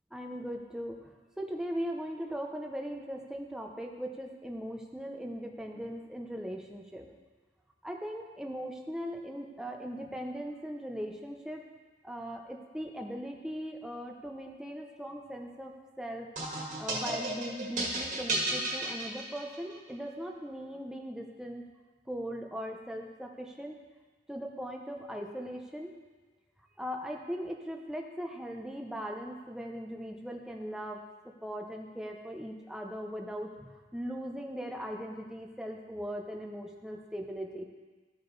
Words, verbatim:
I'm good too. So, today we are going to talk on a very interesting topic, which is emotional independence in relationship. I think emotional in, uh, independence in relationship, uh, it's the ability uh, to maintain a strong sense of self uh, while being deeply connected to another person. It does not mean being distant, cold, or self-sufficient to the point of isolation. uh, I think it reflects a healthy balance where individual can love, support, and care for each other without losing their identity, self-worth, and emotional stability.